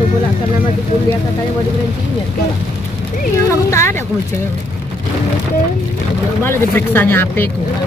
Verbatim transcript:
Pula karena masih kuliah katanya mau diberhentiin ya sekolah. Iya, aku tak ada aku cewek. Malah diperiksanya H P ku.